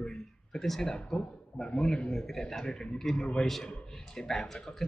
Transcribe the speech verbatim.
người có tính sáng tạo tốt và muốn là người có thể tạo ra những cái innovation thì bạn phải có cái